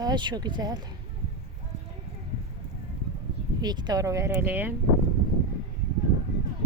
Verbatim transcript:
Şu güzel. Victor'u verelim.